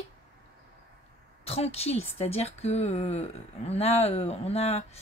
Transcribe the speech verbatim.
tranquille, c'est-à-dire que euh, on a, euh, on a